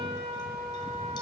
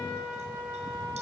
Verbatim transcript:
(no speech)